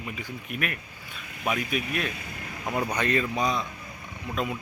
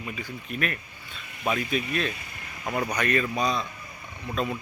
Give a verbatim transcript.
medicine কিনে বাড়িতে গিয়ে আমার ভাইয়ের মা মোটামুটি